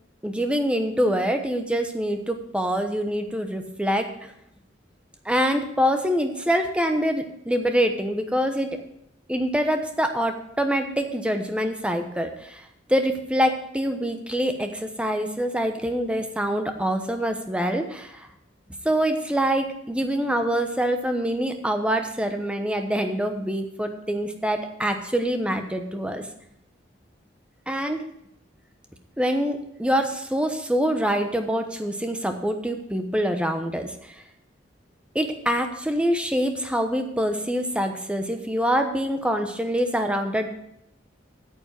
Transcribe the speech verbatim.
giving into it, you just need to pause, you need to reflect, and pausing itself can be liberating because it interrupts the automatic judgment cycle. The reflective weekly exercises, I think they sound awesome as well. So it's like giving ourselves a mini award ceremony at the end of week for things that actually matter to us. And when you are so so right about choosing supportive people around us, it actually shapes how we perceive success. If you are being constantly surrounded